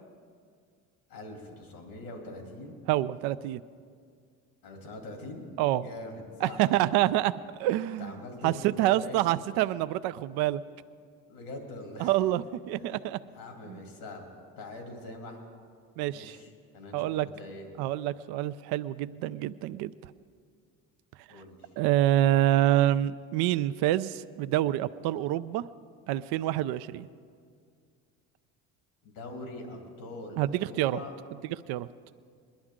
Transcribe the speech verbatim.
ألف وتسعمية وتلاتين. هو تلاتين. ألف وتسعمية وتلاتين. اه جامد. حسيتها يا اسطى، حسيتها من نبرتك، خد بالك. بجد والله. والله يا عم مش سهل، تعادل زي ما احنا. ماشي. هقول لك هقول لك سؤال حلو جدا جدا جدا. آه مين فاز بدوري ابطال اوروبا ألفين وواحد وعشرين؟ دوري ابطال هديك اختيارات هديك اختيارات